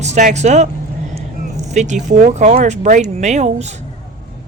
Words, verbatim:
Stacks up. fifty-four cars, Braden Mills.